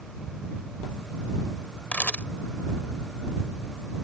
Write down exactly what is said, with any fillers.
(no speech)